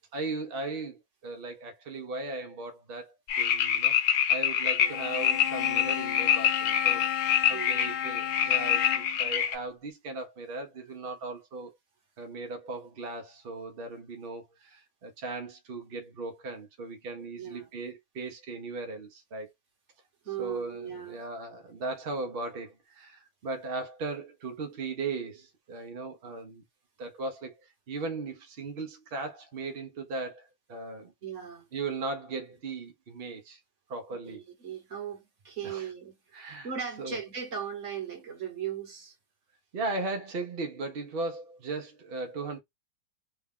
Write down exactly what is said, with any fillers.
I I uh, like actually why I bought that thing. You know, I would like to have some mirror in my bathroom. So okay, if I, yeah, if, if I have this kind of mirror, this will not also uh, made up of glass, so there will be no uh, chance to get broken. So we can easily Yeah. pa- paste anywhere else, right? So Uh, yeah. yeah, that's how I bought it. But after two to three days, uh, you know, um, that was like, even if single scratch made into that, uh, Yeah. you will not get the image properly. Eh, okay. You would have So checked it online, like reviews. yeah, I had checked it, but it was just uh, two hundred